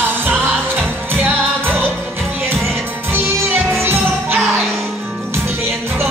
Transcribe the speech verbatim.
a cambiado, tiene dirección, ay, cumpliendo